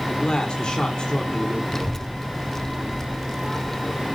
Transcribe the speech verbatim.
At last, the shot struck in the window.